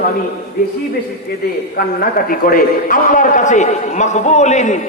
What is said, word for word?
আমি বেশি বেশি কেঁদে কান্নাকাটি করে আল্লাহর কাছে মাকবুলিন